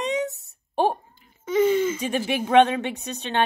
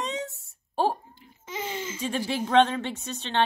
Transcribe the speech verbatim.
Oh, did the big brother and big sister not